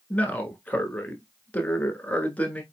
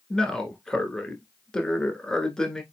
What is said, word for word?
No, Cartwright. There are the na